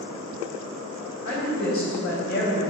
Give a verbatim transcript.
I did this to let everyone